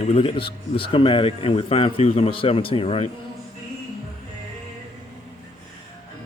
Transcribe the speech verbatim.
We look at the, the schematic and we find fuse number seventeen, right?